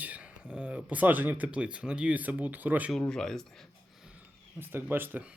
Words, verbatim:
посаджені в теплицю. Надіюся, будуть хороші урожаї з них. Ось так, бачите,